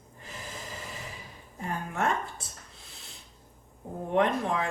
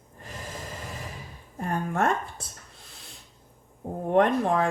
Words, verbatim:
And left. One more.